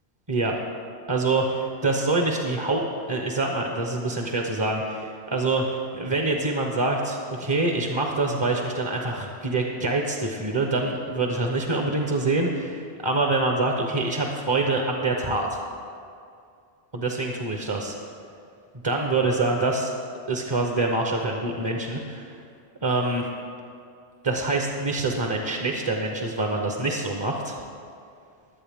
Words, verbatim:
Ja, also das soll nicht die Haupt, äh, ich sag mal, das ist ein bisschen schwer zu sagen. Also wenn jetzt jemand sagt, okay, ich mache das, weil ich mich dann einfach wie der Geilste fühle, dann würde ich das nicht mehr unbedingt so sehen. Aber wenn man sagt, okay, ich habe Freude an der Tat und deswegen tue ich das, dann würde ich sagen, das ist quasi der Maßstab für einen guten Menschen. Ähm, Das heißt nicht, dass man ein schlechter Mensch ist, weil man das nicht so macht.